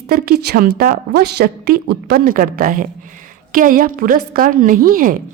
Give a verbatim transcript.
स्तर की क्षमता व शक्ति उत्पन्न करता है। क्या यह पुरस्कार नहीं है?